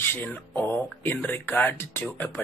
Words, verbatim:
or in regard to a